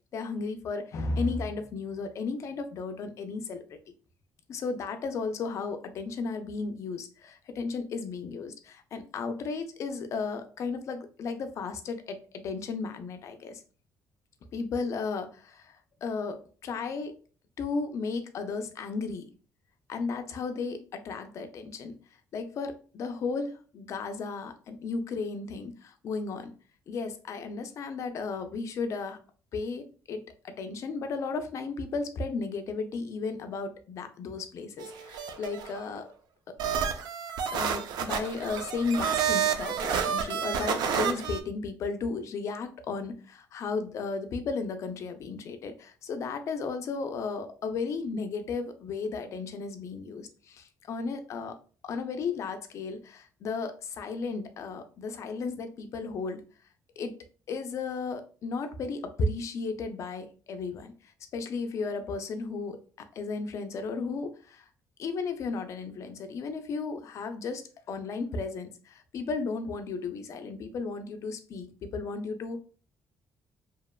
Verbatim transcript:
They're hungry for any kind of news or any kind of dirt on any celebrity. So that is also how attention are being used attention is being used. And outrage is uh, kind of like like the fastest at- attention magnet, I guess. People uh, uh, try to make others angry, and that's how they attract the attention. Like for the whole Gaza and Ukraine thing going on, yes, I understand that uh, we should uh, pay it attention, but a lot of time people spread negativity even about that those places, like uh, uh, by uh, saying bad things about the country, or by participating people to react on how uh, the people in the country are being treated. So that is also uh, a very negative way the attention is being used. On a uh, on a very large scale, the silent uh, the silence that people hold, it is uh, not very appreciated by everyone, especially if you are a person who is an influencer, or who, even if you're not an influencer, even if you have just online presence, people don't want you to be silent. People want you to speak. People want you to